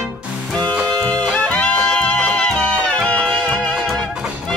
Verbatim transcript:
(no speech)